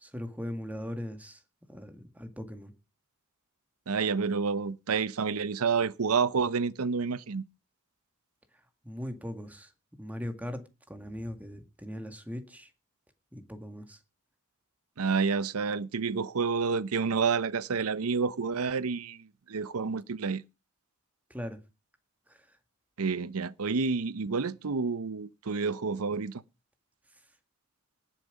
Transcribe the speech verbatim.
Solo jugué emuladores al, al Pokémon. Ah, ya, pero estáis familiarizados y jugado juegos de Nintendo, me imagino. Muy pocos. Mario Kart con amigos que tenían la Switch y poco más. Ah, ya, o sea, el típico juego que uno va a la casa del amigo a jugar y eh, juega multiplayer. Claro. Eh, ya. Oye, ¿y y cuál es tu, tu videojuego favorito?